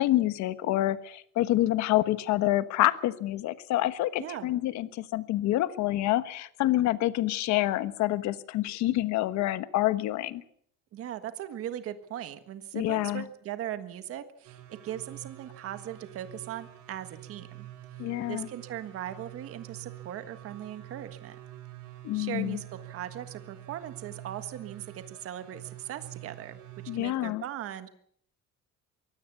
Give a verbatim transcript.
music, or they can even help each other practice music. So I feel like it Yeah. turns it into something beautiful, you know, something that they can share instead of just competing over and arguing. Yeah, that's a really good point. When siblings Yeah, work together on music, it gives them something positive to focus on as a team. This yeah. can turn rivalry into support or friendly encouragement. Sharing Hmm. musical projects or performances also means they get to celebrate success together, which can make their Yeah. bond